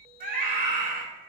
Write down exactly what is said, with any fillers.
(no speech)